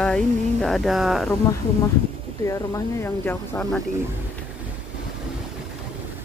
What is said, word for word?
Nah, ini nggak ada rumah-rumah gitu ya, rumahnya yang jauh sana di